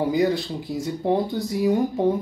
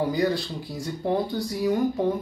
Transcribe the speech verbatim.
Palmeiras com quinze pontos e um ponto